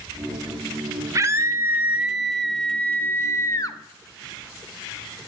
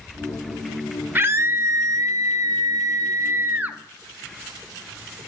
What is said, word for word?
(no speech)